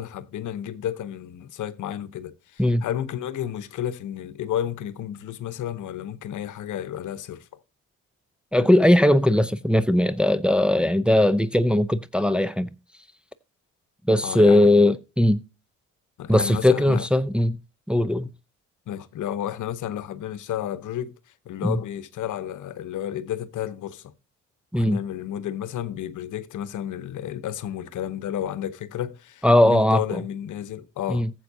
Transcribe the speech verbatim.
حبينا نجيب داتا من سايت معين وكده، مم. هل ممكن نواجه مشكلة في إن ال إيه بي آي ممكن يكون بفلوس مثلا، ولا ممكن أي حاجة يبقى لها صرف؟ كل اي حاجه ممكن للاسف مية في المية. ده ده يعني ده دي كلمه ممكن تتقال على اي حاجه. بس اه يعني آه، مم. بس يعني مثلا الفكره احنا، نفسها. مم. قول قول. ماشي، لو احنا مثلا لو حبينا نشتغل على بروجكت اللي هو مم. بيشتغل على اللي هو الداتا بتاع البورصة، مم. وهنعمل الموديل مثلا بيبريدكت مثلا ال- الأسهم والكلام ده، لو عندك فكرة، اه مين اه طالع عارفه. مين نازل، اه مم.